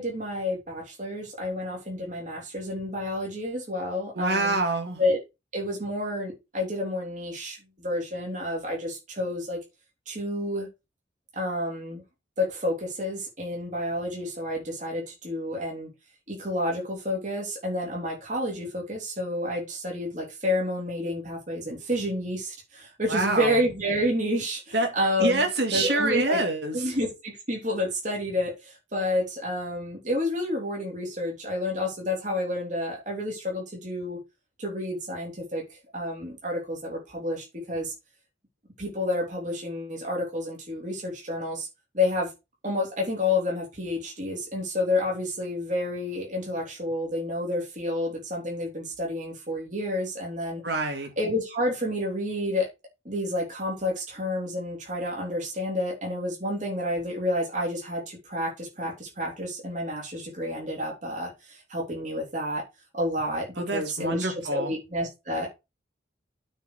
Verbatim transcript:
did my bachelor's, I went off and did my master's in biology as well, um, Wow. but it was more I did a more niche version of I just chose, like, two, um, like, focuses in biology, so I decided to do an ecological focus and then a mycology focus, so I studied, like, pheromone mating pathways and fission yeast, which is Wow. very, very niche. That Um, yes, it there were sure only, like, is. six people that studied it, but, um, it was really rewarding research. I learned also that's how I learned, uh I really struggled to do to read scientific, um, articles that were published because people that are publishing these articles into research journals, they have almost I think all of them have PhDs, and so they're obviously very intellectual, they know their field, it's something they've been studying for years, and then Right. it was hard for me to read these, like, complex terms and try to understand it, and it was one thing that I l realized I just had to practice, practice, practice, and my master's degree ended up, uh, helping me with that a lot Oh, that's because it was just a wonderful. weakness that